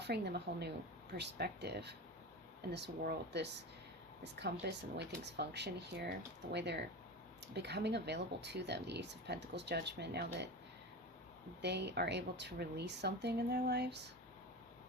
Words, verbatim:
offering them a whole new perspective in this world, this this compass and the way things function here, the way they're becoming available to them, the Ace of Pentacles, Judgment, now that they are able to release something in their lives.